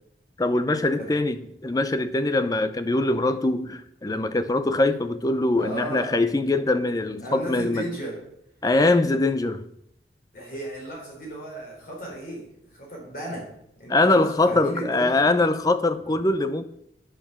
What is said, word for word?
طب والمشهد التاني، المشهد التاني لما كان بيقول لمراته، لما كانت مراته خايفة بتقول له إن إحنا اه. خايفين جدا من الخط I'm من not the الم... danger. I am the danger. هي اللحظه دي اللي هو خطر ايه؟ خطر ده انا، انت أنا خلاص الخطر، رميني القنبله. أنا الخطر كله اللي ممكن.